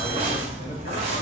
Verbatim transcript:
(no speech)